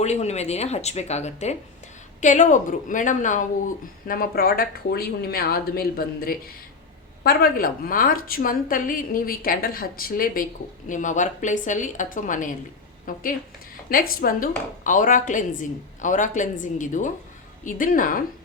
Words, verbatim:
ಹೋಳಿ ಹುಣ್ಣಿಮೆ ದಿನ ಹಚ್ಚಬೇಕಾಗತ್ತೆ. ಕೆಲವೊಬ್ಬರು ಮೇಡಮ್ ನಾವು ನಮ್ಮ ಪ್ರಾಡಕ್ಟ್ ಹೋಳಿ ಹುಣ್ಣಿಮೆ ಆದಮೇಲೆ ಬಂದರೆ ಪರವಾಗಿಲ್ಲ, ಮಾರ್ಚ್ ಮಂತಲ್ಲಿ ನೀವು ಈ ಕ್ಯಾಂಡಲ್ ಹಚ್ಚಲೇಬೇಕು ನಿಮ್ಮ ವರ್ಕ್ ಪ್ಲೇಸಲ್ಲಿ ಅಥವಾ ಮನೆಯಲ್ಲಿ. ಓಕೆ, ನೆಕ್ಸ್ಟ್ ಬಂದು ಔರಾ ಕ್ಲೆನ್ಸಿಂಗ್. ಔರಾ ಕ್ಲೆನ್ಸಿಂಗ್ ಇದು ಇದನ್ನು